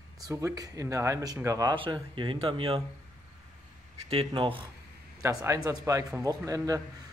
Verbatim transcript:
Zurück in der heimischen Garage. Hier hinter mir steht noch das Einsatzbike vom Wochenende.